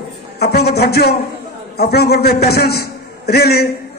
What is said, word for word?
आपन धैर्य आपन पेशेंस रियली